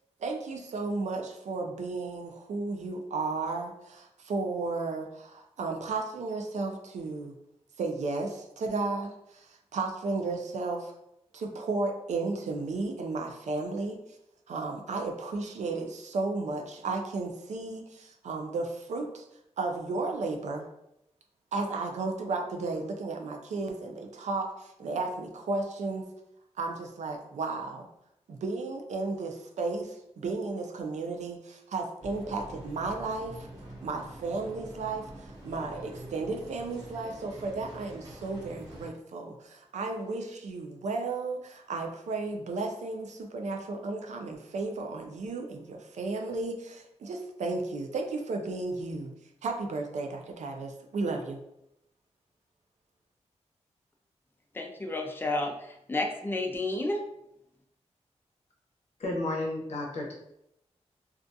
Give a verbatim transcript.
Thank you so much for being who you are, for um, posturing yourself to say yes to God, posturing yourself to pour into me and my family. Um, I appreciate it so much. I can see um, the fruit of your labor as I go throughout the day looking at my kids and they talk and they ask me questions. I'm just like, wow, being in this space, being in this community has impacted my life, my family's life, my extended family's life. So for that, I am so very grateful. I wish you well. I pray blessings, supernatural, uncommon favor on you and your family. Just thank you. Thank you for being you. Happy birthday, Doctor Tavis. We love you. Thank you, Rochelle. Next, Nadine. Good morning, Doctor